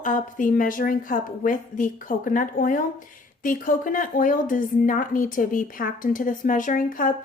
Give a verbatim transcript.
up the measuring cup with the coconut oil. The coconut oil does not need to be packed into this measuring cup.